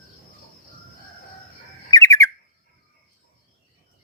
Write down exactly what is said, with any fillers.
(no speech)